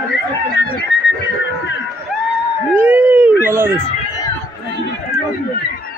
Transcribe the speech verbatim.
Woo! I love this.